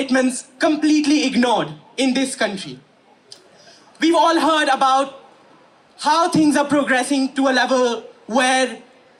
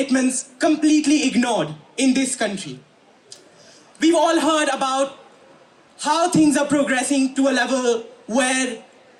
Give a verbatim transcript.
statements completely ignored in this country. We've all heard about how things are progressing to a level where